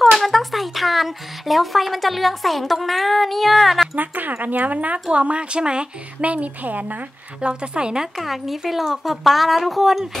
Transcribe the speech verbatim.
ก่อนมันต้องใส่ถ่านแล้วไฟมันจะเรืองแสงตรงหน้าเนี่ยหน้ากากอันนี้มันน่ากลัวมากใช่ไหมแม่มีแผนนะเราจะใส่หน้ากากนี้ไปหลอกป๊าป๊าแล้วทุกคน